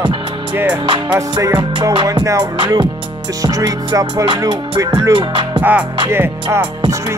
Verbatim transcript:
Yeah, I say I'm throwing out loot. The streets I pollute with loot. Ah, yeah, ah, streets.